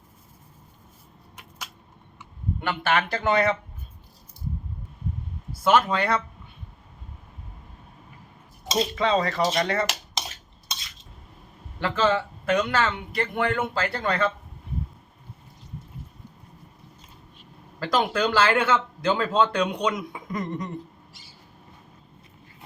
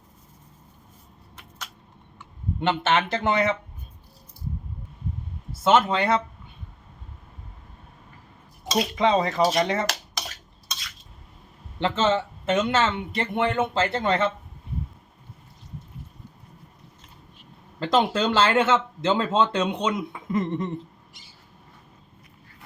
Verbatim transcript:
น้ำตาลจักหน่อยครับซอสหอยครับคลุกเคล้าให้เข้ากันเลยครับแล้วก็เติมน้ำเก๊กฮวยลงไปจักหน่อยครับไม่ต้องเติมหลายด้วยครับเดี๋ยวไม่พอเติมคน